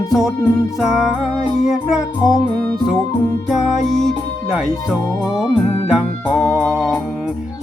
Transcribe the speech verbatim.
สดใสรักคงสุขใจได้สมดังปอง